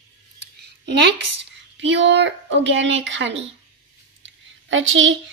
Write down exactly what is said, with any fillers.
Next, pure organic honey. પછી